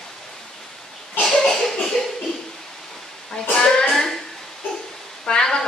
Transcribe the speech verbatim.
Mày pha pha con